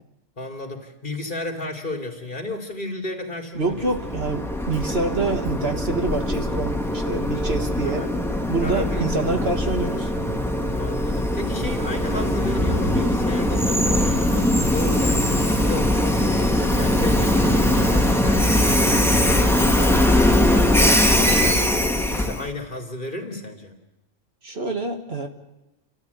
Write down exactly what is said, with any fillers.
Anladım. Bilgisayara karşı oynuyorsun yani, yoksa birilerine karşı mı? Yok yok. Yani bilgisayarda internet siteleri var. chess nokta com, işte Big Chess diye. Burada evet, insanlara karşı oynuyoruz. Peki şey, aynı hastalığı bilgisayarda aynı hazzı verir mi sence? Şöyle, e,